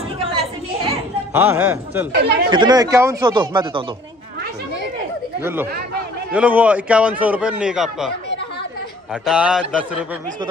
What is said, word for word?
Capacity है। हाँ है, चल कितने? इक्यावन सौ तो मैं देता हूँ। तो ये लो, ये लो वो इक्यावन सौ रुपये नेक आपका। हटा दस रुपये इसको।